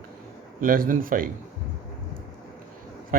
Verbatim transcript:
less than five.